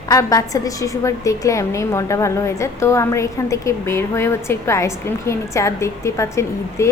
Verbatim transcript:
আর বাচ্চাদের শিশু পার্ক দেখলে এমনিই মনটা ভালো হয়ে যায়। তো আমরা এখান থেকে বের হয়ে হচ্ছে একটু আইসক্রিম খেয়ে নিচ্ছি। আর দেখতে পাচ্ছেন ঈদে